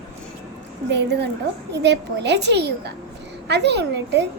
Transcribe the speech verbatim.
ഇത് കണ്ടോ, ഇതേപോലെ ചെയ്യുക. അത് കഴിഞ്ഞിട്ട്